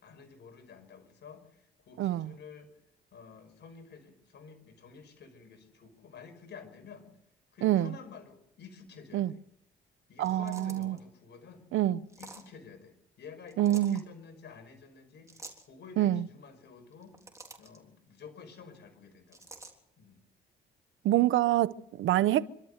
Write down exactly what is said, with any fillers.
아는지 모르는지 안다고. 그래서 그 어. 기준을 어, 성립해 성립 정립시켜 주는 것이 좋고, 만약 그게 안 되면 그냥 응. 편한 말로 익숙해져야 응. 돼. 이게 수학에서 영어도 국어든 응. 익숙해져야 돼. 얘가 응. 익숙해졌는지 안 해졌는지 그거에 대한 응. 기준만 세워도 어, 무조건 시험을 잘 보게 된다고. 음. 뭔가 많이 헷